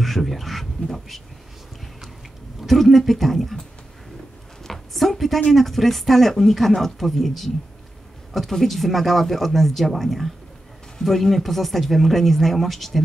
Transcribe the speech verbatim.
Pierwszy wiersz. Dobrze. Trudne pytania. Są pytania, na które stale unikamy odpowiedzi. Odpowiedź wymagałaby od nas działania. Wolimy pozostać we mgle nieznajomości tematu.